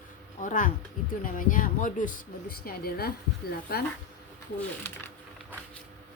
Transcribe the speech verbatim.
orang. Itu namanya modus. Modusnya adalah delapan puluh.